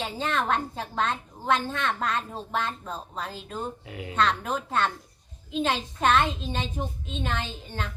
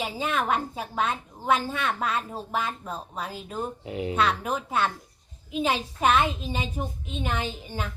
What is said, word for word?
กันหน้าวันสักบาทวันห้าบาทหกบาทบอกว่าให้ดูถามดูถามอีนายซ้ายอีนายชุกอีนายนะ